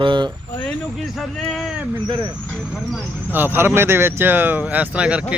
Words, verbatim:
ਇਹਨੂੰ ਕੀ ਸਰ ਨੇ ਮਿੰਦਰ ਫਰਮੇ ਦੇ ਵਿੱਚ ਇਸ ਤਰ੍ਹਾਂ ਕਰਕੇ